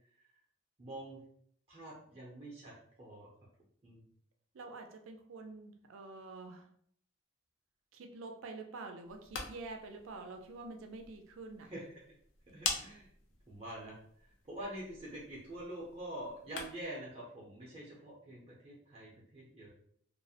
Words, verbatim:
มองภาพยังไม่ชัดพออะครับผม อืม เราอาจจะเป็นคน เอ่อ คิดลบไปหรือเปล่า หรือว่าคิดแย่ไปหรือเปล่า เราคิดว่ามันจะไม่ดีขึ้นน่ะ ผมว่านะ เพราะว่านี่คือเศรษฐกิจทั่วโลกก็ย่ำแย่นะครับผม ไม่ใช่เฉพาะเพียงประเทศไทยประเทศเดียว